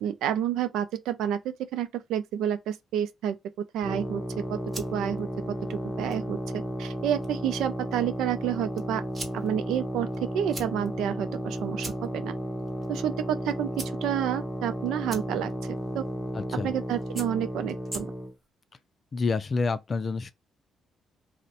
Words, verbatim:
উম এমনভাবে বাজেটটা বানাতে যেখানে একটা ফ্লেক্সিবল একটা স্পেস থাকবে। কোথায় আয় হচ্ছে, কতটুকু আয় হচ্ছে, কতটুকু ব্যয় হচ্ছে। এই একটা হিসাব বা তালিকা রাখলে হয়তোবা আ মানে এরপর থেকে এটা মানতে আর হয়তোবা সমস্যা হবে না। তো সত্যি কথা এখন কিছুটা চাপ না হালকা লাগছে। তো আচ্ছা। আপনাকে তার জন্য অনেক, অনেক ধন্য জি, আসলে আপনার জন্য স